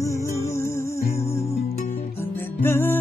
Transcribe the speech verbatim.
Ang ganda